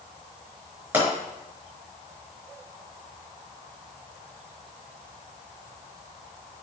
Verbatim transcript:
(no speech)